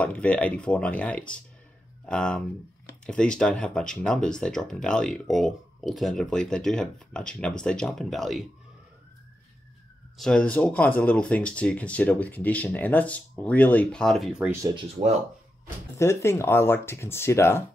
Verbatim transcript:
like Gevert eighty-four ninety-eights. Um, if these don't have matching numbers, they drop in value, or alternatively, if they do have matching numbers, they jump in value. So there's all kinds of little things to consider with condition, and that's really part of your research as well. The third thing I like to consider